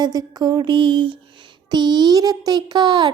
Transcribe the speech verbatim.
அது கொடி தீரத்தை காட்டு